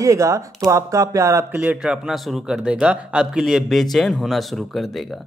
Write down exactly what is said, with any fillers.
तो आपका प्यार आपके लिए तड़पना शुरू कर देगा, आपके लिए बेचैन होना शुरू कर देगा।